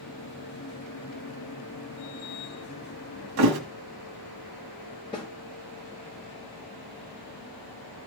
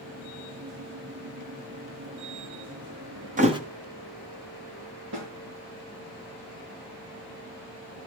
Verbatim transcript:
(no speech)